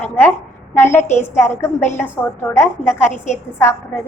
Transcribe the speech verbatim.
நல்ல டேஸ்ட்டாக இருக்கும் வெள்ளை சோத்தோட இந்த கறி சேர்த்து சாப்பிட்றது.